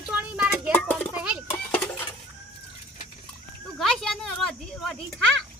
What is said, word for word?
તોણી મારા ઘેર કોમ છે હે તું ઘાસ આને રોધી રોધી ખા